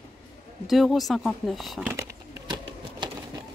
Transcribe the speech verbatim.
deux euros cinquante-neuf.